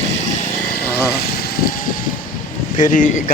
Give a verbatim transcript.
फेरि